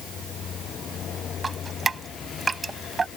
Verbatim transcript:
(no speech)